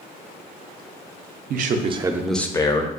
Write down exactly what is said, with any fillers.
He shook his head in despair